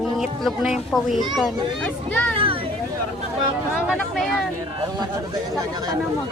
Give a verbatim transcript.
Nangingitlog na yung pawikan. Mga anak na yan. Ano mo?